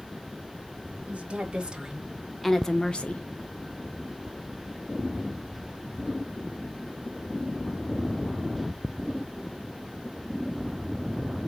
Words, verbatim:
He's dead this time, and it's a mercy.